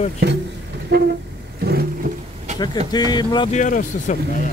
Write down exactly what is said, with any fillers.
Čekaj, ti mladi Jaro ste sad.